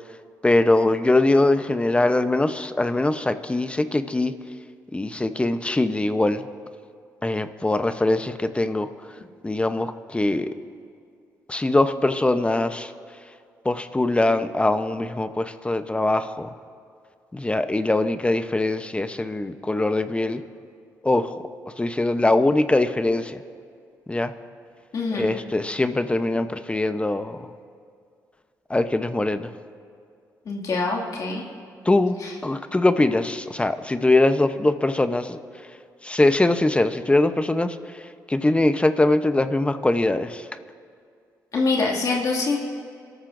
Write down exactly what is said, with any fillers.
pero yo lo digo en general, al menos, al menos aquí, sé que aquí y sé que en Chile igual, eh, por referencias que tengo, digamos que si dos personas postulan a un mismo puesto de trabajo, ya, y la única diferencia es el color de piel, ojo, estoy diciendo la única diferencia, ya, Ujú. este, siempre terminan prefiriendo al que no es moreno. Ya, ok. ¿Tú, tú qué opinas? O sea, si tuvieras dos, dos personas, sé- siendo sincero, si tuvieras dos personas que tienen exactamente las mismas cualidades, Mira, siendo